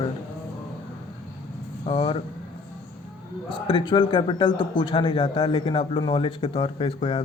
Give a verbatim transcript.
और spiritual capital तो पूछा नहीं जाता, लेकिन आप लोग नॉलेज के तौर पे इसको याद